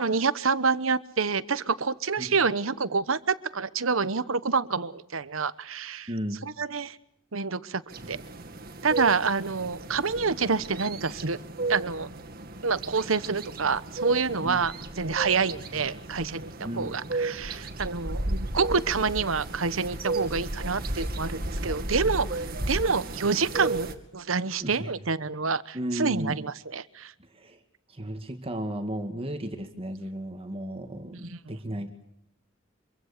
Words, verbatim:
のにひゃくさんばんにあって、確かこっちの資料はにひゃくごばんだったかな、違うわ、にひゃくろくばんかもみたいな。うん。それがね、めんどくさくて。ただ、あの、紙に打ち出して何かする、あの、まあ、構成するとか、そういうのは全然早いんで、会社に行った方が。あの、ごくたまには会社に行った方がいいかなっていうのもあるんですけど、でも、でもよじかん無駄にしてみたいなのはう常にありまん。すね。よじかんはもう無理ですね、自分はもうできない。